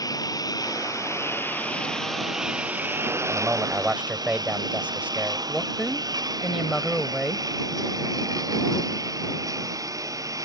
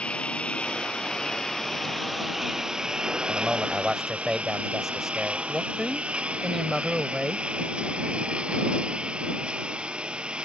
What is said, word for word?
In a moment I watched her fade down the dusk of stair. What then? And your mother away?